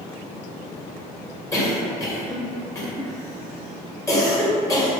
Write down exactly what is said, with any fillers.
(no speech)